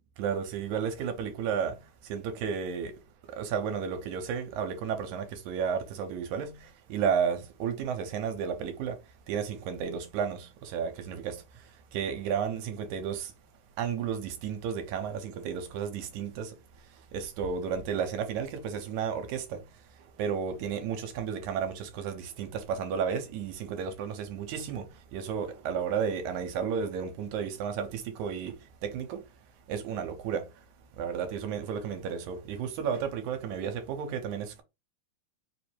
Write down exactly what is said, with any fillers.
Claro, sí, igual es que la película siento que, o sea, bueno, de lo que yo sé, hablé con una persona que estudia artes audiovisuales y las últimas escenas de la película tienen cincuenta y dos planos, o sea, ¿qué significa esto? Que graban cincuenta y dos ángulos distintos de cámara, cincuenta y dos cosas distintas, esto durante la escena final, que pues es una orquesta, pero tiene muchos cambios de cámara, muchas cosas distintas pasando a la vez y cincuenta y dos planos es muchísimo y eso a la hora de analizarlo desde un punto de vista más artístico y técnico es una locura, la verdad, y eso me- fue lo que me interesó. Y justo la otra película que me vi hace poco, que también es